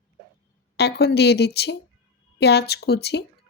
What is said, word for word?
এখন দিয়ে দিচ্ছি পেঁয়াজ কুচি।